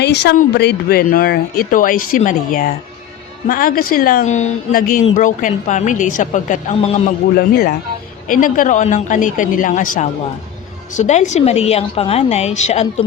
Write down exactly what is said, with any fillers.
May isang breadwinner, ito ay si Maria. Maaga silang naging broken family sapagkat ang mga magulang nila ay nagkaroon ng kani-kanilang asawa. So dahil si Maria ang panganay, siya ang